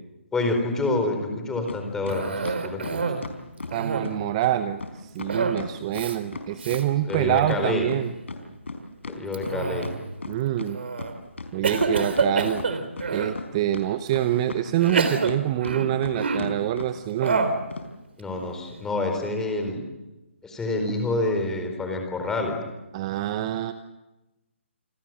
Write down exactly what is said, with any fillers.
Pues yo escucho, yo escucho bastante ahora, no sé si tú lo escuchas. Samuel Morales, sí, me suena. Ese es un pelado también. Yo de Calais. Mm. Oye, qué bacano. Este, no, sí, a mí me, ese no es el que tiene como un lunar en la cara o algo así, ¿no? No, no, no, ese es el, ese es el hijo de Fabián Corral. Ah,